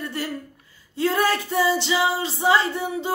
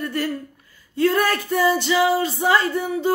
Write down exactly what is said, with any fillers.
Yürekten çağırsaydın